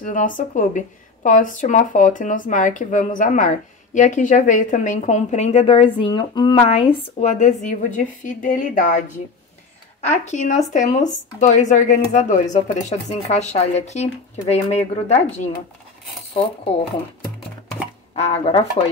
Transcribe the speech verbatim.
do nosso clube. Poste uma foto e nos marque, vamos amar. E aqui já veio também com um prendedorzinho, mais o adesivo de fidelidade. Aqui nós temos dois organizadores. Opa, deixa eu desencaixar ele aqui, que veio meio grudadinho. Socorro. Ah, agora foi.